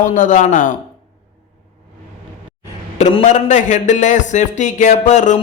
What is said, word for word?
ാണ് ട്രിമ്മറിൻ്റെ ഹെഡിലെ safety cap